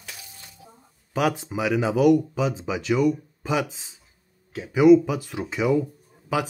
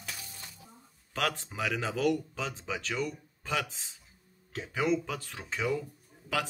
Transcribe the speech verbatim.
Pats marinavau, pats badžiau, pats kepiau, pats rūkiau, pats